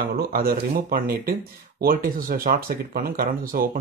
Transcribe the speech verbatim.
அதை ரிமூவ் பண்ணிட்டு voltage short circuit பண்ணி கரண்ட் சோர்ஸ் ஓப்பன்